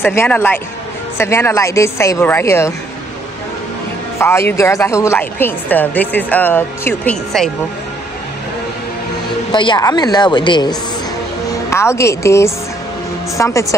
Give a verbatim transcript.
Savannah like Savannah like this table right here. For all you girls out here who like pink stuff, this is a cute pink table. But yeah, I'm in love with this. I'll get this. Something to